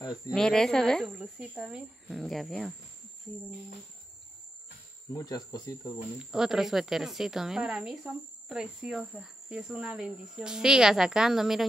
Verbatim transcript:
Así Mire es. esa vez. blusita, mira. Ya veo. Sí, muchas cositas bonitas. Otro suétercito, mira. Para mí son preciosas y es una bendición. Siga mira. sacando, miren.